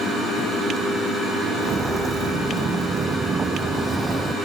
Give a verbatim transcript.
(no speech)